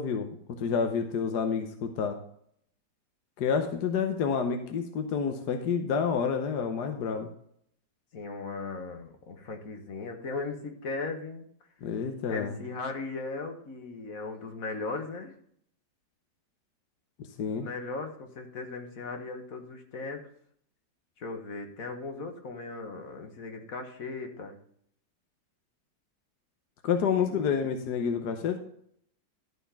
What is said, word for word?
ouviu? Ou tu já viu teus amigos escutar? Porque eu acho que tu deve ter um amigo que escuta uns funk da hora, né? É o mais brabo. Sim, uma, um funkzinho. Tem o M C Kevin, Eita, M C Hariel, que é um dos melhores, né? Os sim. melhores, com certeza, o M C Hariel de todos os tempos. Deixa eu ver. Tem alguns outros, como é o M C Neguinho de Cacheta. Tu canta uma música do M C Neguinho do Cacheta?